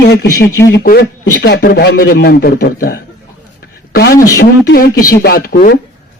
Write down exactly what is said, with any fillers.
है किसी चीज को, इसका प्रभाव मेरे मन पर पड़ता है। कान सुनते हैं किसी बात को,